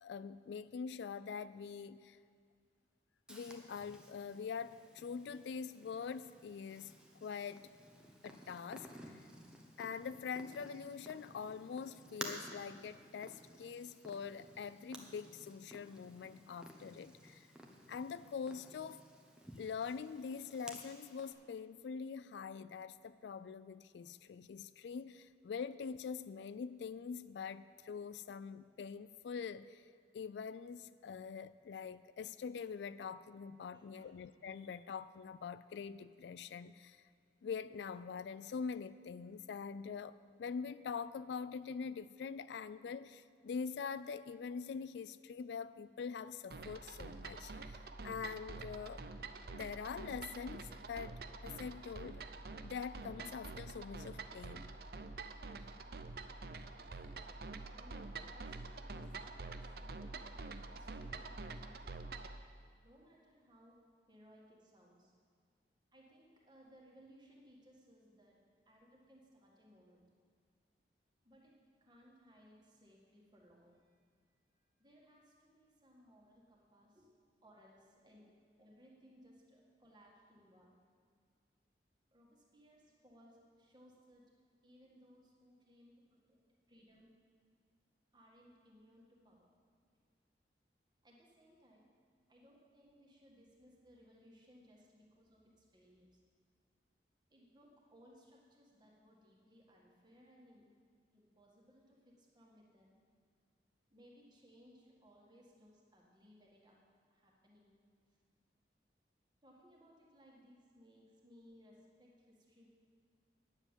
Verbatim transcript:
um, making sure that we we are uh, we are true to these words is quite a task. And the French Revolution almost feels like a test case for every big social movement after it. And the cost of learning these lessons was painfully high. That's the problem with history. History will teach us many things, but through some painful events, uh, like yesterday we were talking about, me and my friend were talking about Great Depression, Vietnam War, and so many things. And uh, when we talk about it in a different angle, these are the events in history where people have suffered so much. And uh, there are lessons, but as I told, that comes after so much of pain. No matter how heroic it sounds. I think uh, the revolution teaches us that anger can start a moment, but it can't hide safely for long. There has to be some moral compass, or else and everything just collapsed inward. Robespierre's fall shows that even those who claim to protect freedom aren't immune to power. At the same time, I don't think we should dismiss the revolution just because of its failures. It broke old structures that were deeply unfair and im- impossible to fix from within. Maybe change always looks ugly when it up happening. Talking about it like this makes me respect history